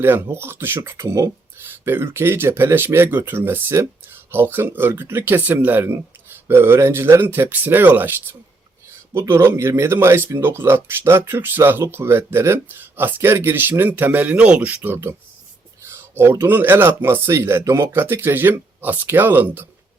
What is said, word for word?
hukuk dışı tutumu ve ülkeyi cepheleşmeye götürmesi halkın örgütlü kesimlerin ve öğrencilerin tepkisine yol açtı. Bu durum yirmi yedi Mayıs bin dokuz yüz altmış'ta Türk Silahlı Kuvvetleri asker girişiminin temelini oluşturdu. Ordunun el atması ile demokratik rejim askıya alındı.